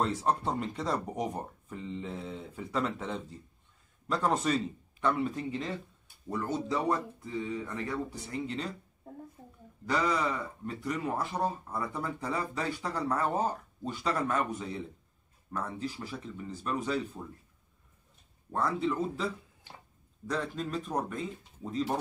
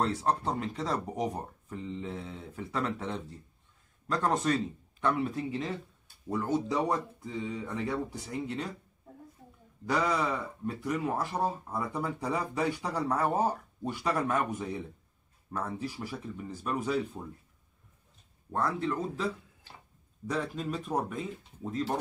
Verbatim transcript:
كويس. اكتر من كده يبقى اوفر في ال في ال تمن تلاف دي. مكنه صيني بتعمل ميتين جنيه، والعود دوت انا جايبه ب تسعين جنيه. ده مترين وعشرة على تمن تلاف، ده يشتغل معاه وار ويشتغل معاه ابو زيله، ما عنديش مشاكل بالنسبه له زي الفل. وعندي العود ده ده اتنين متر واربعين، ودي برضه